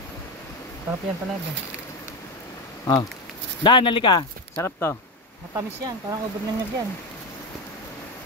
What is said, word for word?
Sarap yan talaga. Oh. Dan, halika. Sarap to. Matamis yan. Parang ubod ng nyug yan.